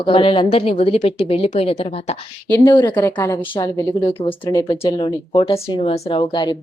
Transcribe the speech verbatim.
మనలందరినీ వదిలిపెట్టి వెళ్లిపోయిన తర్వాత ఎన్నో రకరకాల విషయాలు వెలుగులోకి వస్తున్న నేపథ్యంలోని కోట శ్రీనివాసరావు గారి